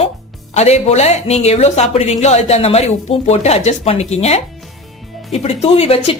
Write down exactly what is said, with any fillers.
அதே போல நீங்க எவ்வளவு சாப்பிடுவீங்களோ அதுக்கு தகுந்த மாதிரி உப்பும் போட்டு அட்ஜஸ்ட் பண்ணிக்கிங்க. இப்படி தூவி வச்சிட்டு